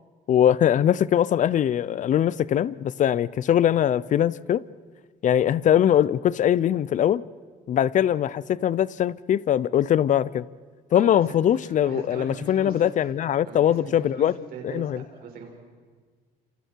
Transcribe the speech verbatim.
ونفس الكلام اصلا، اهلي قالوا لي نفس الكلام، بس يعني كشغل انا فريلانس وكده. يعني انت قالوا لي، ما قل- ما كنتش قايل ليهم في الاول. بعد كده لما حسيت ان انا بدات اشتغل كتير فقلت لهم بعد كده. فهم ما رفضوش لو لما شافوني ان انا بدات، يعني ان انا عرفت اواظب شويه بين الوقت، لانه هنا.